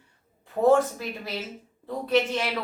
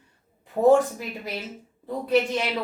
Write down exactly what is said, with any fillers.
force between two kilograms and